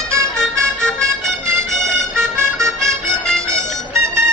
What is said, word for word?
(no speech)